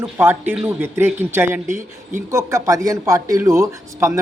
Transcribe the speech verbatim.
పార్టీలు వ్యతిరేకించాయండి. ఇంకొక పదిహేను పార్టీలు స్పందన